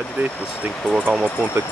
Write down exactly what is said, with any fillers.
Questi tem que colocar uma ponta aqui.